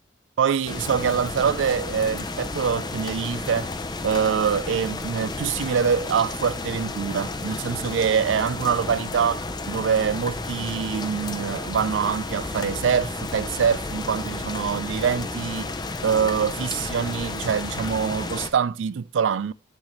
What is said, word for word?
Poi so che a Lanzarote eh, rispetto a Tenerife eh, è eh, più simile a Fuerteventura, nel senso che è anche una località dove molti mh, vanno anche a fare surf, kitesurf, quando ci sono dei venti eh, fissi ogni, cioè diciamo costanti tutto l'anno.